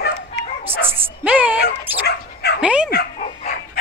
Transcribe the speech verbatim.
Psst, psst. Min! Min!